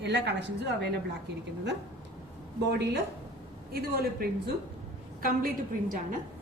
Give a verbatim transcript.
എല്ലാ കളക്ഷൻസും അവൈലബിൾ ആക്കിയിരിക്കുന്നത്. ബോഡിയിൽ ഇതുപോലെ പ്രിന്റ്സും കംപ്ലീറ്റ് പ്രിന്റ് ആണ്.